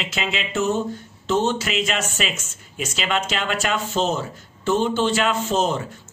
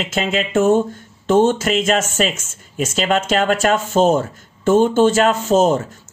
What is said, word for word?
लिखेंगे to, to three जा six, इसके बाद क्या बचा फोर, टू टू जा फोर,